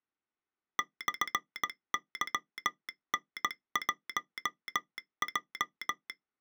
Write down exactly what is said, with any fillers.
(no speech)